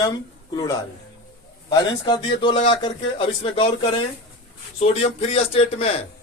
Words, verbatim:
Chloride balance कर दिए दो लगा करके। अब इसमें गौर करें, सोडियम फ्री स्टेट में